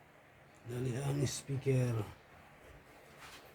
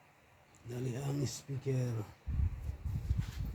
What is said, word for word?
Dali ang speaker.